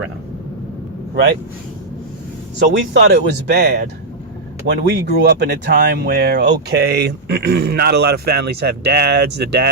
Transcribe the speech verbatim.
around, right? So we thought it was bad when we grew up in a time where, okay, not a lot of families have dads. The dad